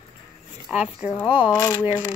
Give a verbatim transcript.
After all, we're